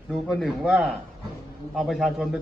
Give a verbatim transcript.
ดูประหนึ่งว่าเอาประชาชนไป